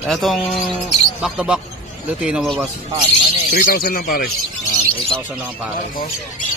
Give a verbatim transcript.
Etong back to back Lutino ba boss? Ah, three thousand lang pare. Ah, three thousand lang pare.